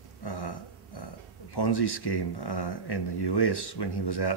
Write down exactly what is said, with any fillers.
uh, uh, Ponzi scheme uh, in the U S when he was out